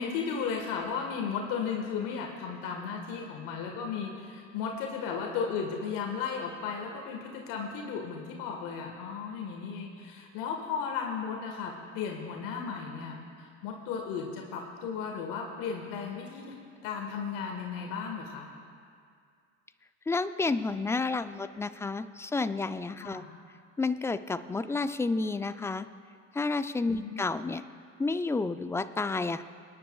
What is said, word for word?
เป็นที่ดูเลยค่ะ เพราะว่ามีมดตัวหนึ่ง คือไม่อยากทำตามหน้าที่ของมัน แล้วก็มีมดก็จะแบบว่า ตัวอื่นจะพยายามไล่ออกไป แล้วก็เป็นพฤติกรรมที่ดุเหมือนที่บอกเลยอะ อ๋อ อย่างงี้นี่เอง แล้วพอรังมดอะค่ะเปลี่ยนหัวหน้าใหม่เนี่ย มดตัวอื่นจะปรับตัว หรือว่าเปลี่ยนแปลงวิธี การทำงานยังไงบ้างเหรอคะ? เรื่องเปลี่ยนหัวหน้ารังมดนะคะ ส่วนใหญ่อะคค่่ะ ะ มันเกิดกับมดราชินีนะคะ ถ้าราชินีอืเก่าเนี่ย ม ไม่อยู่หรือว่าตายอะ